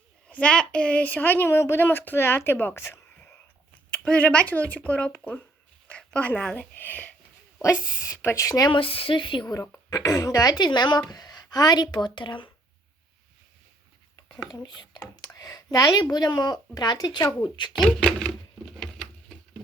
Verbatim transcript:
За, е, сьогодні ми будемо складати бокс. Ви вже бачили цю коробку? Погнали. Ось почнемо з фігурок. Давайте візьмемо Гаррі Поттера. Далі будемо брати тягучки.